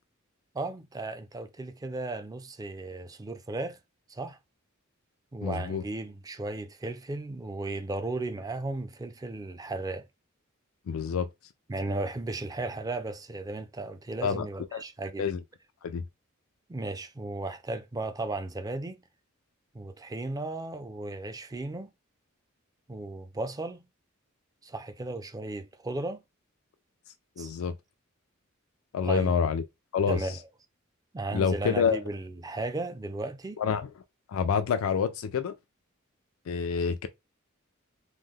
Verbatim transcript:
اه انت انت قلت لي كده نص صدور فراخ صح؟ مظبوط. وهنجيب شوية فلفل وضروري معاهم فلفل حراق. بالظبط. مع اني ما بحبش الحاجة الحراقة بس دام انت قلت لي اه لازم بقى يبقى لازم هجيب. لازم الحاجة دي. ماشي، واحتاج بقى طبعا زبادي وطحينة وعيش فينو وبصل، صح كده، وشوية خضرة. بالظبط. الله ينور طيب عليك. تمام، خلاص. لو هنزل انا كده اجيب الحاجة دلوقتي. انا هبعت لك على الواتس كده إيه